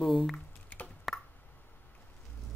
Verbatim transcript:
Boom.